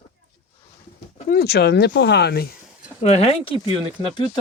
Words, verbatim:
Нічого, непоганий. Легенький півник на півтора.